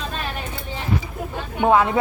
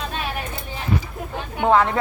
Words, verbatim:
ได้อะไรเยอะแยะเมื่อวานนี้